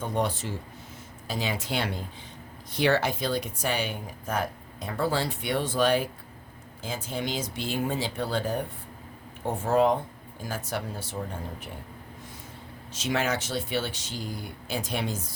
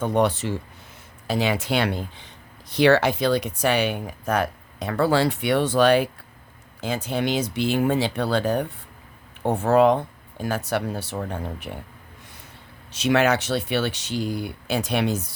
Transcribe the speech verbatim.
the lawsuit and Aunt Tammy. Here, I feel like it's saying that Amber Lynch feels like Aunt Tammy is being manipulative overall in that Seven of Swords energy. She might actually feel like she, Aunt Tammy's